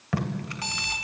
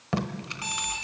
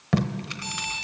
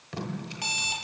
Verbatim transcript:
(no speech)